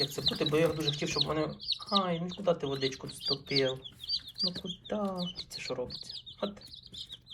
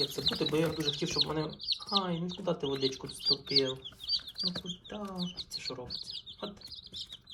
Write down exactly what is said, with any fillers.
як це бути, бо я дуже хотів, щоб вони... Ай, ну куди ти водичку стопив? Ну куди? Це що робиться? От.